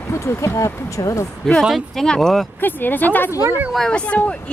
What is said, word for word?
put to a picture of. You're fine? What? I was wondering why it was so